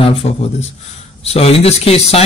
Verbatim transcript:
alpha for this. So in this case, sine